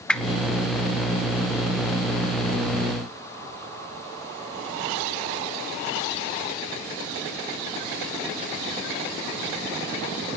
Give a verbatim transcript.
(no speech)